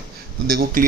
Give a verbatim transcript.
तो देखो क्लियर